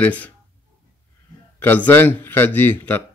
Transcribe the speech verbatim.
Казань, ходи. Так.